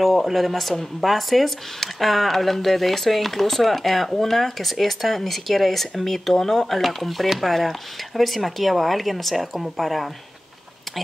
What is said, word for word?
Lo, lo demás son bases. Uh, hablando de, de eso, incluso uh, una que es esta, ni siquiera es mi tono. La compré para a ver si maquillaba a alguien, o sea, como para